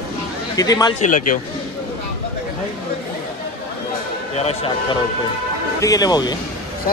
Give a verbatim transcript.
किती माल शिल्लक आहे? तेराशे अकरा रुपये. किती गेले भाऊ?